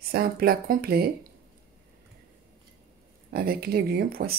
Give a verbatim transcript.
C'est un plat complet avec légumes, poissons.